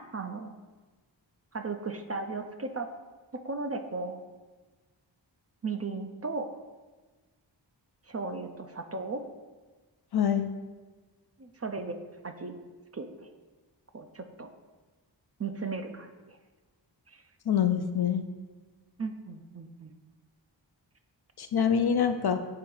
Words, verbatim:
あの軽く下味をつけたところでこうみりんと醤油と砂糖、はい、それで味つけてこうちょっと煮詰める感じです。そうなんですね。うんうんうんうん、ちなみになんか